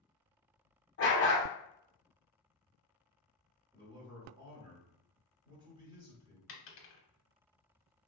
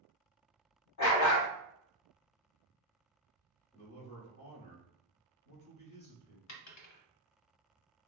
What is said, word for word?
The lover of honor, what will be his opinion?